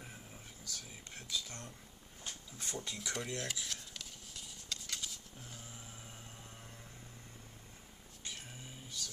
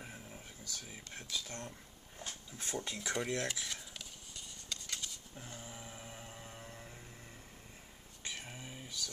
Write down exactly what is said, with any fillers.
And as you can see, pit stop. Number fourteen Kodiak. Um, okay, so